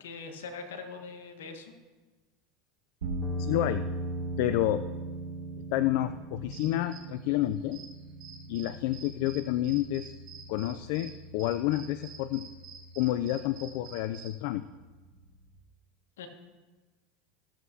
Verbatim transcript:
que se haga cargo de, de eso? Sí lo hay, pero está en una oficina tranquilamente y la gente creo que también desconoce o algunas veces por comodidad tampoco realiza el trámite.